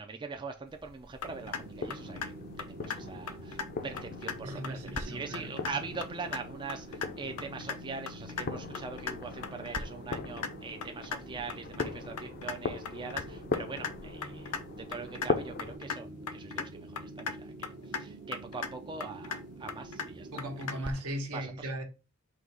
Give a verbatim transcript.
América viajo bastante por mi mujer para ver a la familia y eso, o sea, que tenemos esa percepción por parte de sí, ves, sí, ha habido plan algunos eh, temas sociales, o sea, sí que hemos escuchado que hubo hace un par de años o un año eh, temas sociales, de manifestaciones guiadas, pero bueno, eh, de todo lo que cabe yo creo que eso, que sois de los que mejor están, o sea, que, que poco a poco a, a más y ya está. Poco a poco más, sí, sí, pasa, pasa.